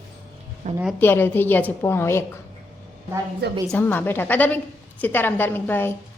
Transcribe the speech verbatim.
અને અત્યારે થઈ ગયા છે પોણો એક. ધાર્મિક બે જમવા બેઠા. કા ધાર્મિક? સીતારામ ધાર્મિકભાઈ.